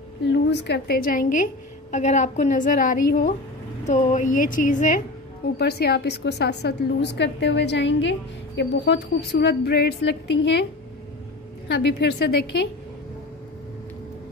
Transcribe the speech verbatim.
Loose करते जाएंगे। अगर आपको नज़र आ रही हो तो ये चीज़ है, ऊपर से आप इसको साथ साथ लूज़ करते हुए जाएंगे। ये बहुत खूबसूरत ब्रेड्स लगती हैं। अभी फिर से देखें,